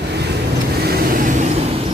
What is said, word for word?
(no speech)